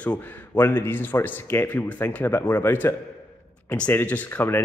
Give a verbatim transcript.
So one of the reasons for it is to get people thinking a bit more about it, instead of just coming in